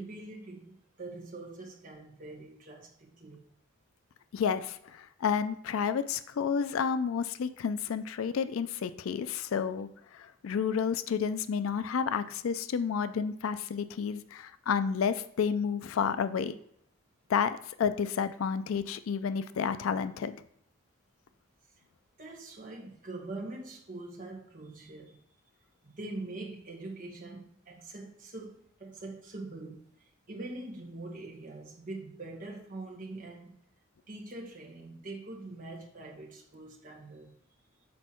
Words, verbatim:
Availability, the resources can vary drastically. Yes, and private schools are mostly concentrated in cities, so rural students may not have access to modern facilities unless they move far away. That's a disadvantage even if they are talented. That's why government schools are crucial. They make education accessi- accessible even in remote areas with better funding and teacher training. They could match private school standard.